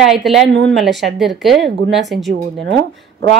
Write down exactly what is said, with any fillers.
ஆயத்தில் நூன் மேலே ஷத் இருக்குது குன்னா செஞ்சு ஊதணும். ரா